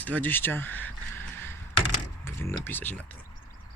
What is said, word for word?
dwadzieścia powinno pisać na to.